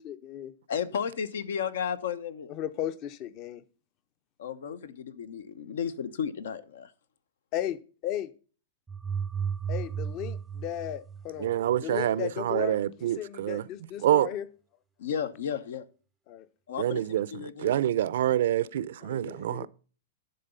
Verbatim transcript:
shit, gang. Hey, post this C B O guy. Post that. I'm finna post this shit, gang. Oh, bro, we finna get it. Niggas finna tweet tonight, man. Hey, hey. Hey, the link that... Hold on. Yeah, I wish I had me some hard ass peeps, cuz. This, this oh. one right here? Yeah, yeah, yeah. All right. Oh, y'all niggas got, got hard ass peeps. I ain't got no hard...